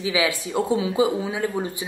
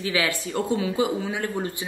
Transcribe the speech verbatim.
diversi o comunque uno l'evoluzione